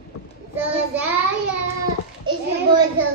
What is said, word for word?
So, Zaya, it's your boy,